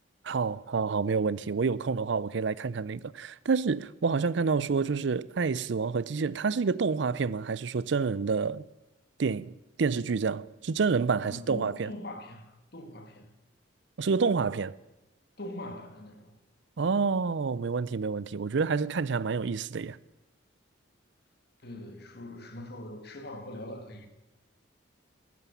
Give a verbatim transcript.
好，好，好，没有问题。我有空的话，我可以来看看那个。但是我好像看到说，就是《爱死亡和机器人》，它是一个动画片吗？还是说真人的电影电视剧这样？是真人版还是动画动片？画片吧，动画片，是个动画片。动漫版的那种。哦，没问题，没问题。我觉得还是看起来蛮有意思的耶。对对对，说什么时候吃饭无聊了可以